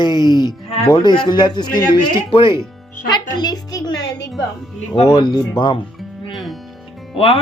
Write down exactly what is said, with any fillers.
এই বলতো স্কুল যাচ্ছিস কি লিপস্টিক পরে? লিপস্টিক না, লিপ বাম। ও লিপ বাম। হুম। ও